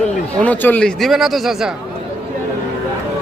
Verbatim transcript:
উনচল্লিশ দিবে না তো চাচা?